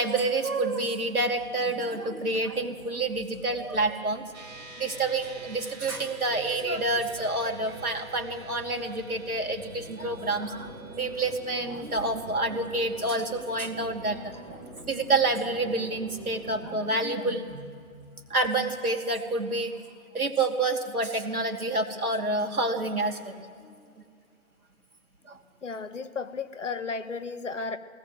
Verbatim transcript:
Libraries could be redirected uh, to creating fully digital platforms, disturbing, distributing the e-readers or the fi- funding online educated education programs. Replacement of advocates also point out that physical library buildings take up a valuable urban space that could be repurposed for technology hubs or uh, housing as well. Yeah, these public uh, libraries are